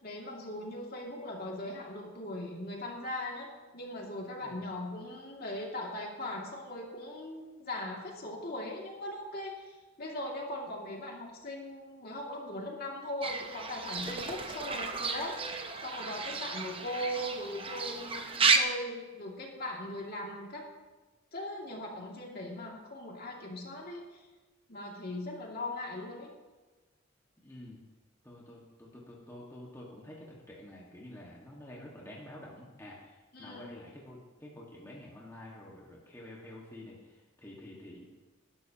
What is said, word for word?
Đấy, mặc dù như Facebook là có giới hạn độ tuổi người tham gia nhá, nhưng mà rồi các bạn nhỏ cũng đấy tạo tài khoản xong rồi cũng giả phết số tuổi ấy, nhưng vẫn ok. Bây giờ nhá, còn có mấy bạn học sinh mới học lớp bốn lớp năm thôi cũng có tài khoản Facebook xong rồi flex, xong rồi vào kết bạn với cô rồi chơi rồi kết bạn rồi làm các rất là nhiều hoạt động trên đấy mà không một ai kiểm soát ấy, mà thấy rất là lo ngại luôn ấy. Ừ. Tôi tôi tôi tôi tôi tôi tôi tôi cũng thấy cái thực trạng này kiểu như là nó nó đang rất là đáng báo động à. Mà quay lại cái câu cái câu chuyện bán hàng online rồi rồi ca o lờ ca o xê này thì thì thì